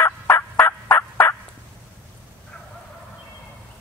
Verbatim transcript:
(no speech)